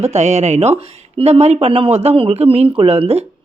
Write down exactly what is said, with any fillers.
தயாராகிடும். இந்த மாதிரி பண்ணும்போது தான் உங்களுக்கு மீனுக்குள்ளே வந்து